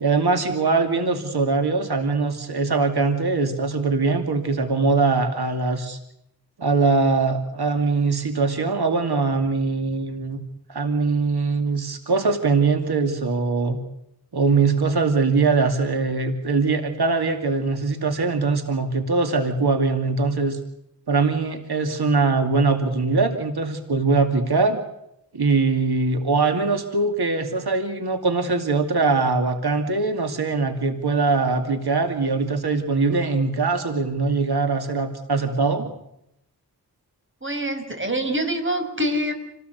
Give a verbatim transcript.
Y además, igual viendo sus horarios, al menos esa vacante está súper bien porque se acomoda a las, a la, a mi situación, o bueno, a mi, a mis cosas pendientes o, o mis cosas del día de hacer, eh, el día, cada día que necesito hacer, entonces como que todo se adecua bien. Entonces, para mí es una buena oportunidad, entonces pues voy a aplicar. Y, o al menos tú que estás ahí no conoces de otra vacante, no sé, en la que pueda aplicar y ahorita está disponible en caso de no llegar a ser ap- aceptado. Pues eh, yo digo que